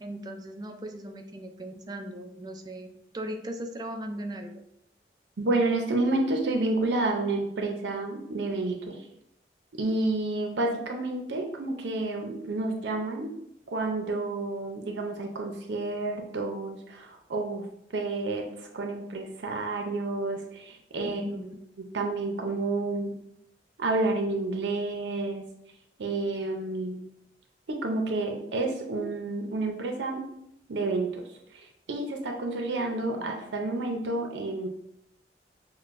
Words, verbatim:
Entonces, no, pues eso me tiene pensando, no sé, ¿tú ahorita estás trabajando en algo? Bueno, en este momento estoy vinculada a una empresa de eventos y básicamente como que nos llaman cuando, digamos, hay conciertos o buffets con empresarios, eh, Ujú. también como hablar en inglés, em, y como que es un- una empresa de eventos y se está consolidando hasta el momento